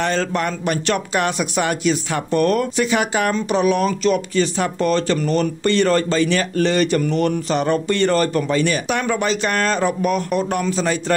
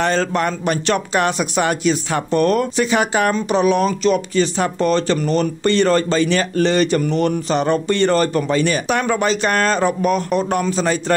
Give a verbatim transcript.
បានបញ្ចប់ការសិក្សាជាស្ថាពរសិក្ខាកម្មប្រឡងជាប់ជាស្ថាពរចំនួនពីររយបីនាក់លើចំនួនសរុបពីររយប្រាំបីនាក់តាមរបាយការណ៍របស់ឧត្តមសេនីយ៍